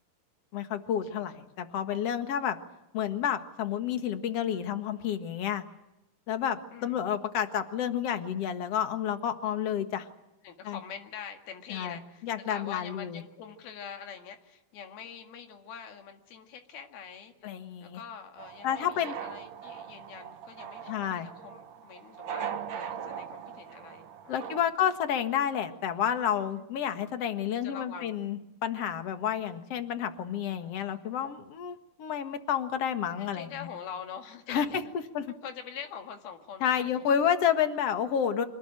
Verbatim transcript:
ไม่ค่อยพูดเท่าไร แต่พอเป็นเรื่องถ้าแบบ เหมือนแบบสมมุติมีศิลปินเกาหลีทำความผิด อย่างเงี้ย แล้วแบบตำรวจออกประกาศจับเรื่องทุกอย่างยืนยัน แล้วก็ อ้อ เราก็ อ๋อ เลยจ้ะ ถึงกใ็ช่ คอมเมนต์ได้เต็มทใชี่ ่เลย อยาแตก่ด่แบบว่าา ๆ ยัง มันยังเลย คลุมเครือ อะไรอย่างเงี้ย ยังไม่ ไม่รู้ว่า เออ มันจริงเท็จแค่ไหน อะไรอย่างงแล้วี้ ก็ เอ่อ ยัแตง่ไม่ถ้าเมปี็น อะไรที่ยืนยัน ก็ยังไม่ใชพร้อที่จะ่ คอมเมนต์ หรือว่า เอ่อ แสดงความคิดเห็นอะไร เราคิดว่าก็แสดงได้แหละ แต่ว่าเราไม่อยากให้แสดงในเรื่องทจะี่ระวัง มันเป็นปัญหาแบบว่า อย่างเช่น ปัญหาผัวเมีย อย่างเงี้ย เราคิดว่า อืม ไม่ ไม่ต้องก็ได้มั้ง ไม่ใช่เรือะไรอย่าง่องเงี้ย ของเราเนาะ ใช่ มัน ควรจะเป็นเรื่องของคน สอง คนใช่ เท่านั้นยเกอง เว้นว่าจะเป็นแบบ โอ้โฮ โดน